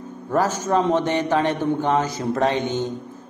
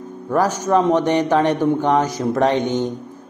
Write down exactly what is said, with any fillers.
राष्ट्रा मोदें ताणें तुमकां शिंपडायलीं,